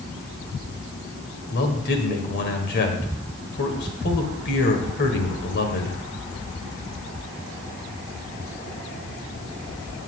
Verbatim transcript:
Love did make one abject, for it was full of fear of hurting the beloved.